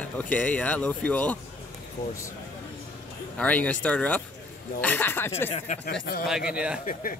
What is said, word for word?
Okay, yeah, low fuel. Of course. All right, you gonna start her up? No. I'm just, just bugging you.